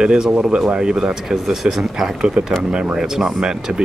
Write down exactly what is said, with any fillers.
It is a little bit laggy, but that's because this isn't packed with a ton of memory. It's not meant to be.